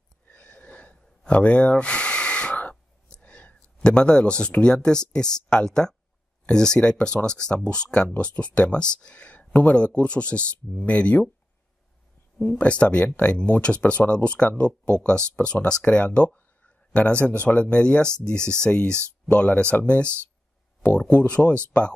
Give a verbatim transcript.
A ver, demanda de los estudiantes es alta, es decir, hay personas que están buscando estos temas. Número de cursos es medio, está bien, hay muchas personas buscando, pocas personas creando. Ganancias mensuales medias, dieciséis dólares al mes por curso, es bajo.